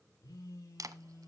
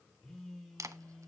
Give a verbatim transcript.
(no speech)